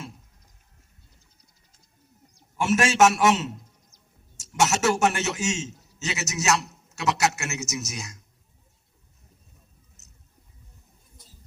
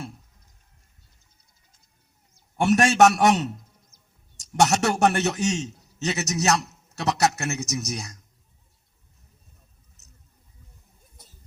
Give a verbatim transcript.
om đây ban ong bà hát đâu ban đây yo i ye cái jing yam cái bakat cái này cái jing jia